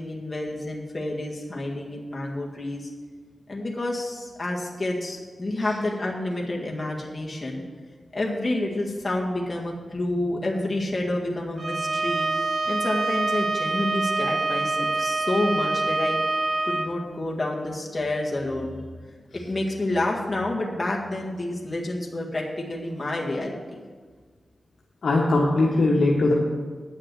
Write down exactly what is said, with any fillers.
in wells and fairies hiding in mango trees. And because as kids we have that unlimited imagination, every little sound become a clue, every shadow become a mystery, and sometimes I genuinely scared myself so much that I could not go down the stairs alone. It makes me laugh now, but back then these legends were practically my reality. I completely relate to the